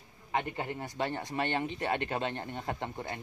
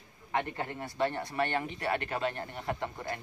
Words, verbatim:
Adakah dengan sebanyak semayang kita? Adakah banyak dengan khatam Quran